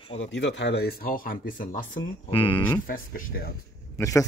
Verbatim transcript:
Oder dieser Teil ist auch ein bisschen lassen, also mhm. nicht festgestellt. Nicht fest